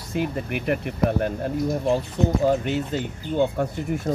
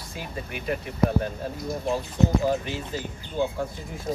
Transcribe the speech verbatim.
see the greater Tripura land, and you have also uh, raised the issue of constitutional